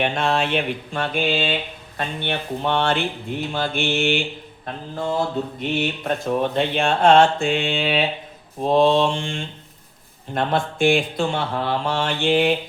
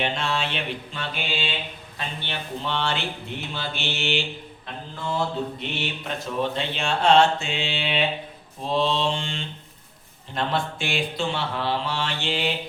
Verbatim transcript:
यनाय विद्महे कन्याकुमारी धीमहि तन्नो दुर्गी प्रचोदयात्। ओम नमस्तेस्तु महामाये